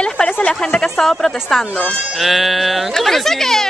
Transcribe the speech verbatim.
¿Qué les parece la gente que ha estado protestando? Eh, me parece que